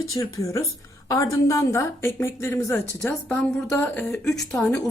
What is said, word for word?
çırpıyoruz. Ardından da ekmeklerimizi açacağız. Ben burada üç tane